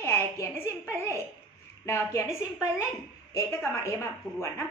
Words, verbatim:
ඈ කියන්නේ සිම්පල් ඒ. න කියන්නේ සිම්පල් එන්. ඒක කම එහෙම පුළුවන් නම්